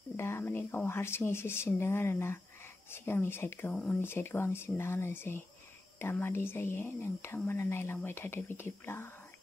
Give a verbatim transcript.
दा माने गाव हारसिं एसे सिनदों आरोना सिगांनि साइडखौ उननि साइडखौ आं सिनना होनोसै दा मादि जायो नोंथांमोना नायलांबाय थादो बिदिब्ला